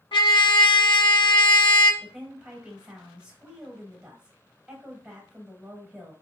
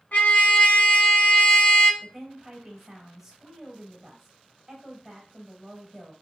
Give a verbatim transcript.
The then piping sounds, squealed in the dust, echoed back from the low hill